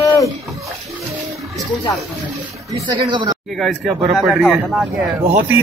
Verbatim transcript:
School से तीस second का बना। गाइस क्या बर्फ पड़ रही है, बहुत ही